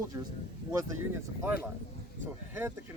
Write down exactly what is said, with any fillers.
Soldiers was the Union supply line. So had the